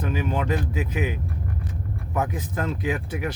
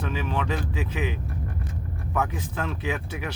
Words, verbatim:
Pakistani model দেখে Pakistan caretaker